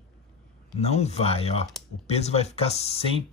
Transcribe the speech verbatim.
Não vai, ó. O peso vai ficar sempre